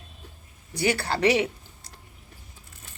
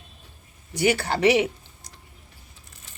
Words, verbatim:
যে খাবে